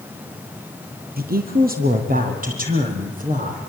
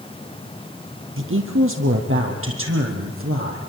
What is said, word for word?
The equals were about to turn and fly.